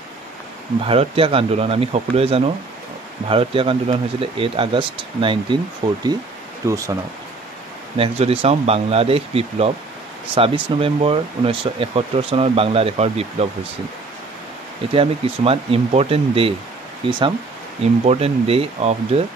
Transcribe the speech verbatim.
ভাৰত ত্যাগ আন্দোলন আমি সকলোৱে জানো ভাৰত ত্যাগ আন্দোলন হৈছিল eight আগষ্ট nineteen forty-two চনত নেক্সট যদি চাওঁ বাংলাদেশ বিপ্লৱ ছাব্বিছ নৱেম্বৰ ঊনৈছশ এসত্তৰ চনত বাংলাদেশৰ বিপ্লৱ হৈছিল এতিয়া আমি কিছুমান ইম্পৰ্টেন্ট ডে কি চাম ইম্পৰ্টেন্ট ডে অফ দ্য